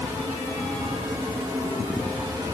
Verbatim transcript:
(no speech)